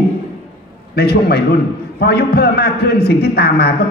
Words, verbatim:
ในช่วงวัยรุ่นพออายุเพิ่มมากขึ้นสิ่งที่ตามมาก็